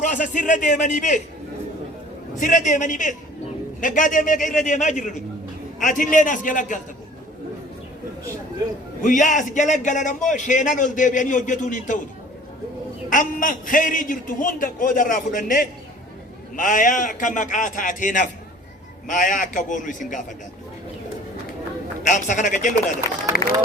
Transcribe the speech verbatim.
Rosa sirra deemanii beek. Sirra deemanii beek. Naggaa deemee ka irra deemaa jirru. Atillee as jala galta. Guyyaa as jala galan ammoo sheenan ol deebi'anii hojjetuun hin ta'u. Amma khayrii jirtu hunda qoodarraa fudhannee maayaa akka maqaa taatee naaf maayaa akka goonu isin gaafadhaa. Dhaamsa kana gajello daadha.